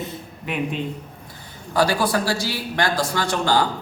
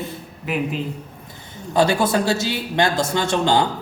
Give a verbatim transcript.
ਬੇਨਤੀ। ਆ ਦੇਖੋ ਸੰਗਤ ਜੀ, ਮੈਂ ਦੱਸਣਾ ਚਾਹੁੰਦਾ